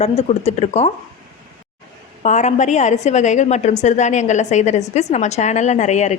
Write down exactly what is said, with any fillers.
தொடர்ந்து கொடுத்துட்ருக்கோம். பாரம்பரிய அரிசி வகைகள் மற்றும் சிறுதானியங்களில் செய்த ரெசிபிஸ் நம்ம சேனலில் நிறையா இருக்குது.